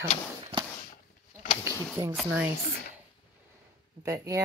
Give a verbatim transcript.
help keep things nice. But yeah.